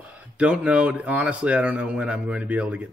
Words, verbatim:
don't know. Honestly, I don't know when I'm going to be able to get